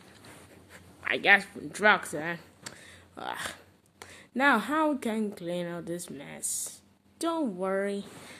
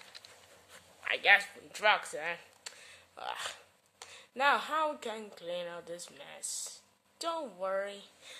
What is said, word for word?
I guess from drugs, huh? Ugh. Now, how can we clean out this mess? Don't worry,